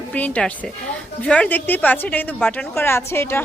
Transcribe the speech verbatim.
Print আসছে। Viewer দেখতেই পাচ্ছেন এটা কিন্তু বাটন করা আছে, এটা